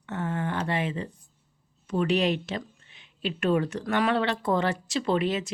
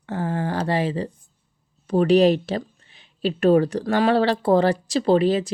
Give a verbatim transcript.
അതായത് പൊടി ഐറ്റം ഇട്ട് കൊടുത്തു. നമ്മളിവിടെ കുറച്ച് പൊടിയെ